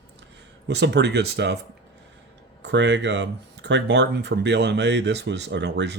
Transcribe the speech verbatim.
with some pretty good stuff. Craig um, Craig Martin from B L M A. This was an original.